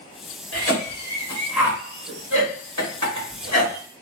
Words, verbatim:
(no speech)